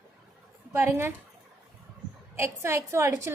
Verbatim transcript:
பாருங்கள் எக்ஸும் எக்ஸும் அடிச்சு